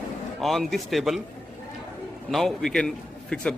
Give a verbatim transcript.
on this table. Now we can fix up